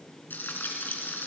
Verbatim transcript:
(no speech)